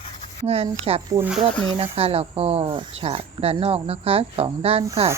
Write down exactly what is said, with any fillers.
งานฉาบปูนรอบนี้นะคะเราก็ฉาบด้านนอกนะคะสองด้านค่ะ